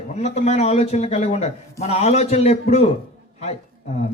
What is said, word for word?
ఉన్నతమైన ఆలోచనలు కలిగి ఉండాలి. మన ఆలోచనలు ఎప్పుడు